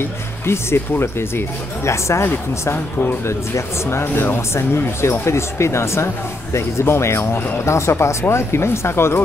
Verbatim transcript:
Puis c'est pour le plaisir. La salle est une salle pour le divertissement. On s'amuse, on fait des soupers dansants. Ben, je dis bon, mais on, on danse un passoire, puis même c'est encore drôle.